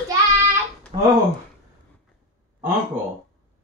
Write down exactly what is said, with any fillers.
Dad! Oh, Uncle.